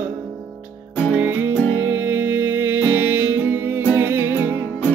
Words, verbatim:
we